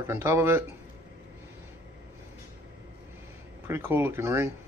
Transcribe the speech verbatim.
on top of it. Pretty cool looking ring.